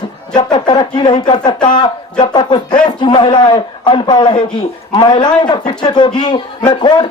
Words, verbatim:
जब तक तरक्की नहीं कर सकता, जब तक उस देश की महिलाएं अनपढ़ रहेगी। महिलाएं जब शिक्षित होगी, मैं कोर्ट